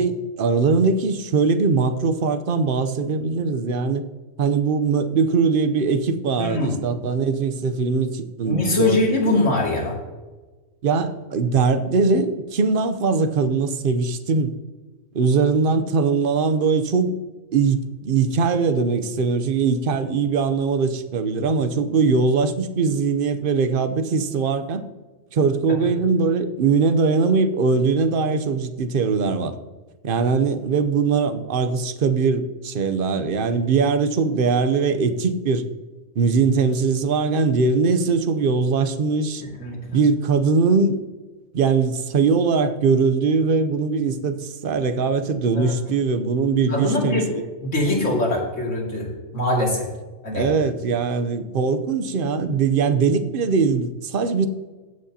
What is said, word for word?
Aralarındaki şöyle bir makro farktan bahsedebiliriz. Yani hani bu Mötley Crüe diye bir ekip vardı işte, Hmm. hatta Netflix'te filmi çıktı. Misojini bunlar ya. Ya dertleri kim daha fazla kadınla seviştim üzerinden tanımlanan böyle çok il, ilkel bile demek istemiyorum. Çünkü ilkel iyi bir anlama da çıkabilir ama çok böyle yozlaşmış bir zihniyet ve rekabet hissi varken Kurt Cobain'in böyle ümüne dayanamayıp öldüğüne dair çok ciddi teoriler var. Yani hani ve bunlar arkası çıkabilir şeyler. Yani bir yerde çok değerli ve etik bir müziğin temsilcisi varken diğerinde ise çok yozlaşmış Kesinlikle. bir kadının yani sayı olarak görüldüğü ve bunu bir istatistiksel rekabete Evet. dönüştüğü ve bunun bir güç Kadının temsil bir ettiği. delik olarak görüldü maalesef. Hani Evet yani korkunç ya. De- yani delik bile değil. Sadece bir